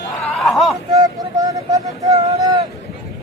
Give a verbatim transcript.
कुर्बान